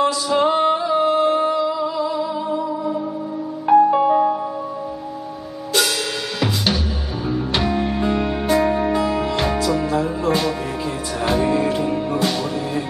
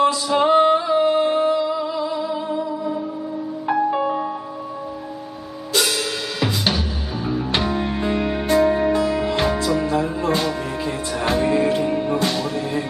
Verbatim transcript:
어떤 날로 이 기다리는 노래